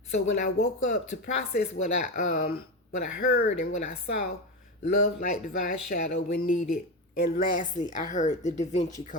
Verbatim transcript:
So when I woke up to process what I um what I heard and what I saw, love, light, divine shadow when needed. And lastly, I heard the Da Vinci Code.